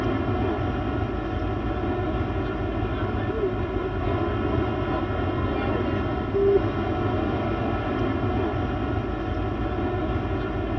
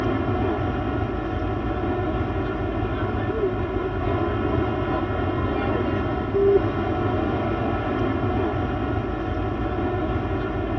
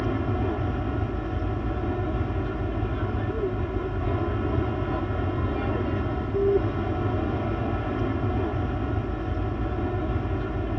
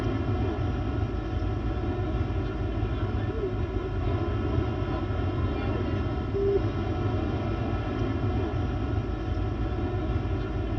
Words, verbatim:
(no speech)